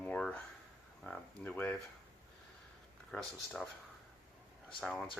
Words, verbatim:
more uh, new wave, progressive stuff. Silencer.